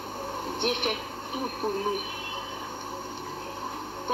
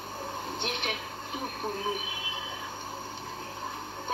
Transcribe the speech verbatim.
Dieu fait tout pour nous.